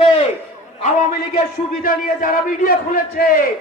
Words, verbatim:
আওয়ামী লীগের সুবিধা নিয়ে যারা মিডিয়া খুলেছে